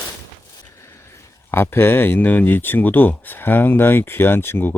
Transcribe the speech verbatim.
앞에 있는 이 친구도 상당히 귀한 친구거든요.